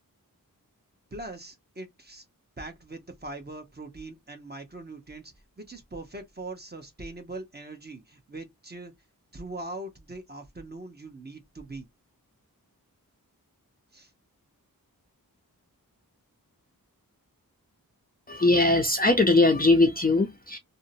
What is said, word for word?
Plus, it's packed with the fiber, protein, and micronutrients, which is perfect for sustainable energy, which uh, throughout the afternoon you need to be. Yes, I totally agree with you.